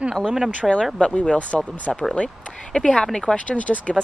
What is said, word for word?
aluminum trailer, but we will sell them separately. If you have any questions, just give us